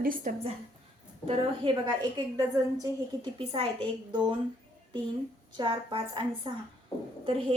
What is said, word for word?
Disturb झालं. तर हे बघा एक एक डझनचे हे किती पीस आहेत, एक दोन तीन चार पाच आणि सहा. तर हे